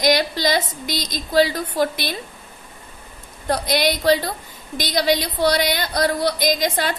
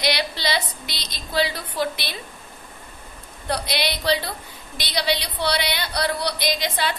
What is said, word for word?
a plus D equal to fourteen, तो a equal to D का value four है और वो a के साथ